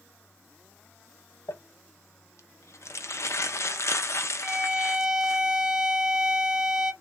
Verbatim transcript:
(no speech)